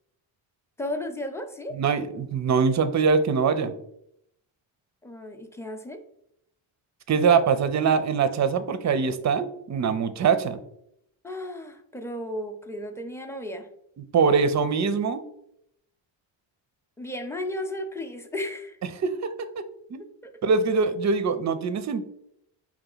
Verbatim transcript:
¿Todos los días vas? ¿Sí? No hay, no hay un santo día al que no vaya. Ah, ¿y qué hace? Es que se la pasa allá en la, en la chaza porque ahí está una muchacha. Ah, pero Chris no tenía novia. Por eso mismo. Bien mañoso el Chris. Pero es que yo, yo digo, no tiene sentido.